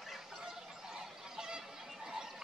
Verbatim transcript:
(no speech)